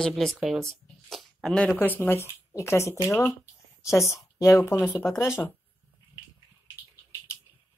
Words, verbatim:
блеск появился. Одной рукой снимать и красить тяжело. Сейчас я его полностью покрашу.